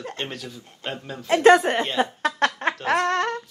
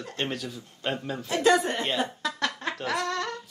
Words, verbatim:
image of uh, Memphis. It does it? Yeah. It does.